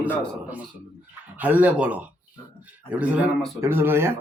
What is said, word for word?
ஹல்ல polo எப்படி சொல்ல எப்படி சொல்றீங்க?